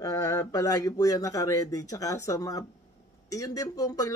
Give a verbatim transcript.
Uh, palagi po yan nakaredy. Tsaka sa mga, yun din po pag